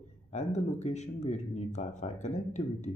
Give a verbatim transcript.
and the location where you need Wi-Fi connectivity.